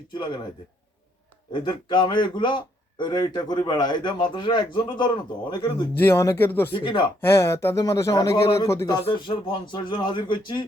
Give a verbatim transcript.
কিচ্ছু লাগে না। এদের এদের কামে এগুলা এইটা করে বেড়ায়। এদের মাদ্রাসা একজনের ধরে না তো, অনেকের জি অনেকের ধরছে, ঠিক না? হ্যাঁ, তাদের মাদ্রাসা অনেকের ক্ষতি করছে। তাদের সাথে পঞ্চাশ জন হাজির করছি,